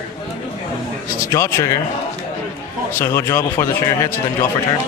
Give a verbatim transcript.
Draw trigger. So he'll draw before the trigger hits and then draw for turn.